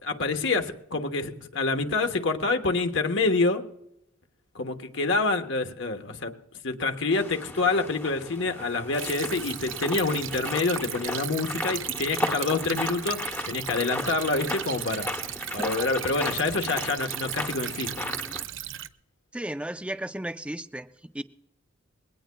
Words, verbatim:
aparecía como que a la mitad se cortaba y ponía intermedio, como que quedaban, eh, o sea, se transcribía textual la película del cine a las V H S y te, tenía un intermedio, te ponían la música y si tenías que estar dos o tres minutos, tenías que adelantarla, ¿viste? Como para, para volver a ver. Pero bueno, ya eso ya, ya no, no casi no existe. Sí, no, eso ya casi no existe. Y